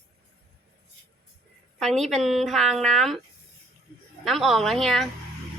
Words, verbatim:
ทางนี้เป็นทางน้ำน้ำออกแล้วเฮีย